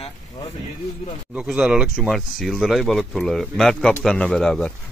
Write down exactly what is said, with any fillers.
dokuz Aralık Cumartesi Yıldıray Balık Turları Mert Kaptan'la beraber.